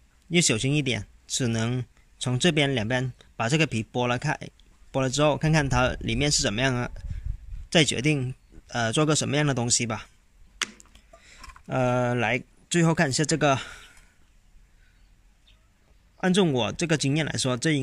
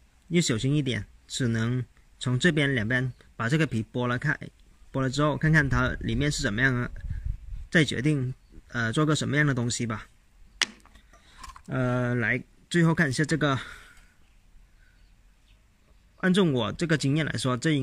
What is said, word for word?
要小心一点，只能从这边两边把这个皮剥了开，剥了之后看看它里面是怎么样啊，再决定呃做个什么样的东西吧。呃，来最后看一下这个，按照我这个经验来说，这应